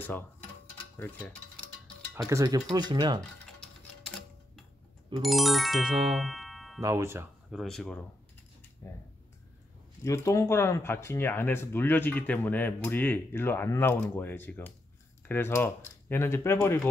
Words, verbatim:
그래서 이렇게 밖에서 이렇게 풀으시면 이렇게 해서 나오죠. 이런 식으로. 예. 이 동그란 바킹이 안에서 눌려지기 때문에 물이 일로 안 나오는 거예요 지금. 그래서 얘는 이제 빼버리고